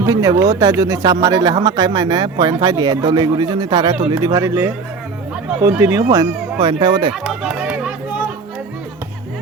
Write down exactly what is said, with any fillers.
পিনেবো তাই যদি চাপ মারিলে হামাকাই মানে পয়েন্ট পাই দিয়ে দলিগুড়ি যদি তারা তুলি দি পারিলে কন্টিনিউ পয়েন্ট পয়েন্ট পাইব দে